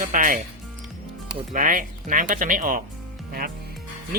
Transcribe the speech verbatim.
เข้าไปอุดไว้น้ำก็จะไม่ออกนะครับ